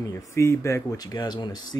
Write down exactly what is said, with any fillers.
Your feedback, what you guys want to see.